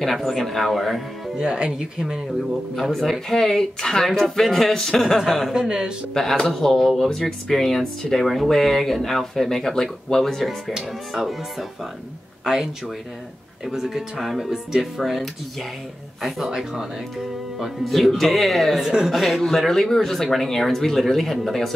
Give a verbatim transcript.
after like an hour. Yeah, and you came in and we woke me up. I was like, like, hey, time to finish. Time to finish. But as a whole, what was your experience today wearing a wig, an outfit, makeup? Like, what was your experience? Oh, it was so fun. I enjoyed it. It was a good time. It was different. Yes. I felt iconic. You did. Okay, literally we were just like running errands. We literally had nothing else to